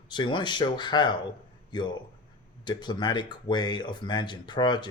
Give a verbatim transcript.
So you want to show how your diplomatic way of managing projects